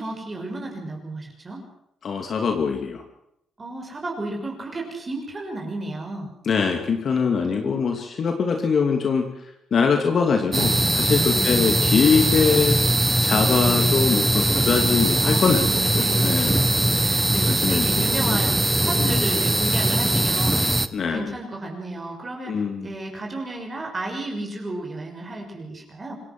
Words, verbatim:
정확히 얼마나 된다고 하셨죠? 어 사 박 오 일이요. 어 사 박 오 일이요? 그럼 그렇게 긴 편은 아니네요. 네. 긴 편은 아니고 뭐 싱가포르 같은 경우는 좀 나라가 좁아 가지고 사실 그렇게 길게 잡아도 뭐 그 그다지 뭐 할 건 없고 예. 네. 되게 말씀해 유명한 주신 스팟들을 이제 공략을 하시면 네. 괜찮을 것 같네요. 그러면 음. 이제 가족 여행이나 아이 위주로 여행을 할 계획이실까요?